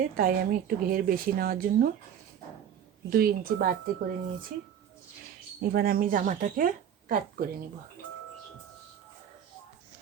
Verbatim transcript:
তাই আমি একটু ঘের বেশি নেওয়ার জন্য দুই ইঞ্চি বাড়তি করে নিয়েছি। এবার আমি জামাটাকে কাট করে নিব।